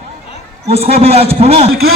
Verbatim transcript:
उसको भी आज पुनः